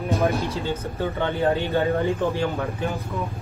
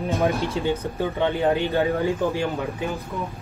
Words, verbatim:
हमारे पीछे देख सकते हो ट्राली आ रही है गाड़ी वाली, तो अभी हम भरते हैं उसको।